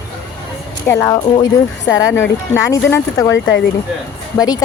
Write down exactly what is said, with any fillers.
ಎಲ್ಲ ಓ ಇದು ಸರ ನೋಡಿ, ನಾನು ಇದನ್ನಂತೂ ತಗೊಳ್ತಾ ಇದ್ದೀನಿ ಬರೀ